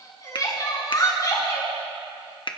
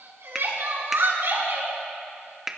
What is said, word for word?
(no speech)